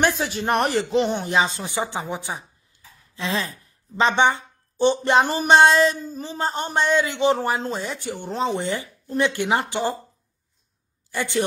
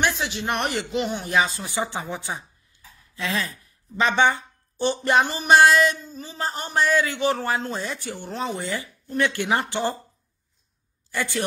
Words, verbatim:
Message now you go home, ya some salt and water. Eh, Baba, o ya numa numa o ma eri go run anu e ti o run we, u make na to. E ti